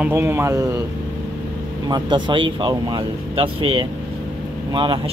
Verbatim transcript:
Vamos mal mal التصعيف او مع التصفية مع